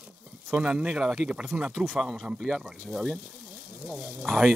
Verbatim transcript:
zona negra de aquí, que parece una trufa, vamos a ampliar para que se vea bien. Ahí.